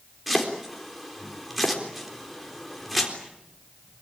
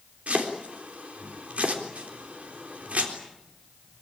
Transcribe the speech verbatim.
(no speech)